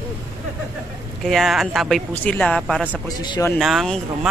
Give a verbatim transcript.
Kaya antabay po sila para sa prosesyon ng Roma.